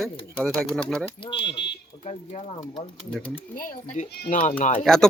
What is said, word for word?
সাথে থাকবেন আপনারা। দেখুন না না এত